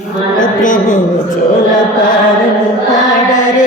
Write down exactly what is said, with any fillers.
प्रभु चोला पार पाडरे